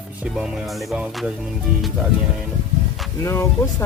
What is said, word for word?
Isi ba mo yung alibang magkakasing hindi pagi na yun. No, kusa